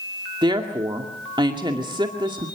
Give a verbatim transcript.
Therefore, I intend to sift this